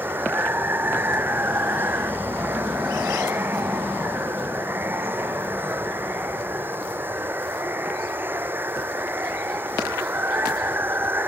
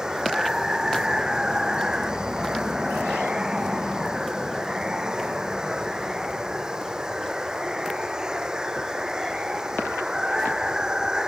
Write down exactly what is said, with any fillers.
(no speech)